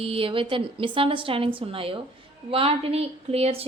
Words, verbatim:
ఏవైతే మిస్అండర్స్టాండింగ్స్ ఉన్నాయో వాటిని క్లియర్